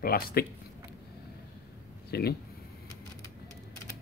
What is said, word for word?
plastik sini.